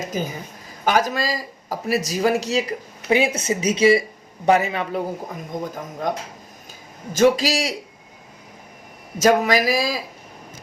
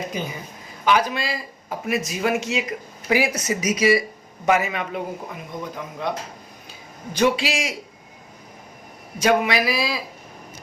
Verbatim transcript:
देखते हैं। आज मैं अपने जीवन की एक प्रेत सिद्धि के बारे में आप लोगों को अनुभव बताऊंगा, जो कि जब मैंने